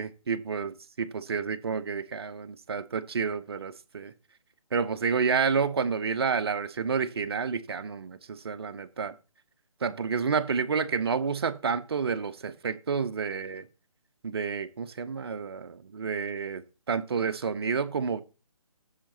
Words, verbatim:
y pues sí, pues sí, así como que dije, ah, bueno, está, está chido, pero este, pero pues digo, ya luego cuando vi la, la versión original, dije, ah, no manches, o sea, la neta, o sea, porque es una película que no abusa tanto de los efectos de, de, ¿cómo se llama? De, tanto de sonido como